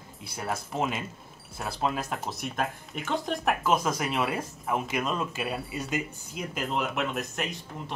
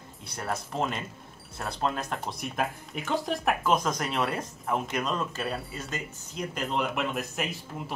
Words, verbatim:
y se las ponen, se las ponen a esta cosita. El costo de esta cosa, señores, aunque no lo crean, es de siete dólares, bueno, de seis punto